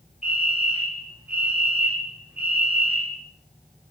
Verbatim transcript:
(no speech)